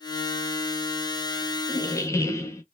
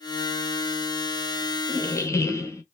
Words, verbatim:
(no speech)